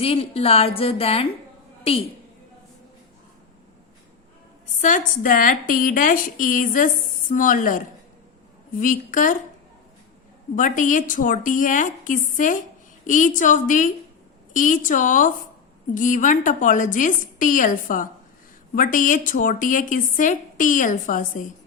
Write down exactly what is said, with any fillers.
is larger than t, such that t dash is smaller, weaker, but ये छोटी है किससे? each of the each of given topologies t alpha, but ये छोटी है किससे? t alpha से.